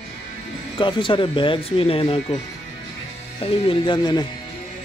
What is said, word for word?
काफ़ी सारे बैग्स भी ने इन्हों को, ये मिल जाते हैं।